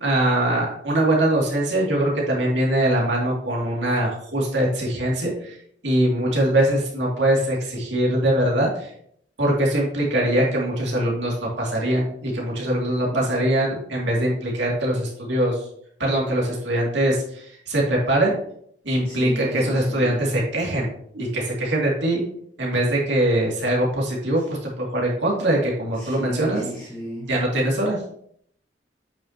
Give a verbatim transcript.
Ah, una buena docencia, yo creo que también viene de la mano con una justa exigencia, y muchas veces no puedes exigir de verdad, porque eso implicaría que muchos alumnos no pasarían, y que muchos alumnos no pasarían, en vez de implicar que los estudios perdón, que los estudiantes se preparen, implica que esos estudiantes se quejen, y que se quejen de ti, en vez de que sea algo positivo, pues te puede jugar en contra de que, como tú lo Sí, mencionas, sí. ya no tienes horas.